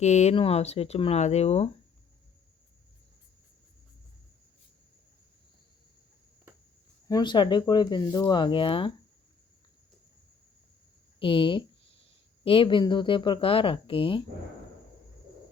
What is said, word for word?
ਕਿ ਇਹਨੂੰ ਆਪਸ ਵਿੱਚ ਮਿਲਾ ਦਿਓ। ਹੁਣ ਸਾਡੇ ਕੋਲੇ ਬਿੰਦੂ ਆ ਗਿਆ ਏ। ਇਹ ਬਿੰਦੂ ਤੇ ਪ੍ਰਕਾਰ ਰੱਖ ਕੇ